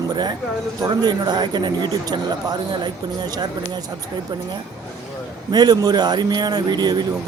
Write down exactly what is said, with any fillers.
நம்புகிறேன். தொடர்ந்து என்னோடய ஹேக்கண்ணன் யூடியூப் சேனலில் பாருங்கள், லைக் பண்ணுங்கள், ஷேர் பண்ணுங்கள், சப்ஸ்கிரைப் பண்ணுங்கள். மேலும் ஒரு அருமையான வீடியோவில் உங்கள்